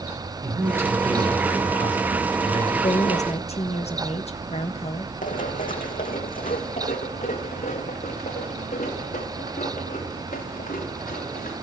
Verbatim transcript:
Green is nineteen years of age, brown color.